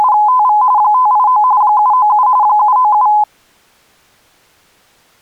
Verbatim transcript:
(no speech)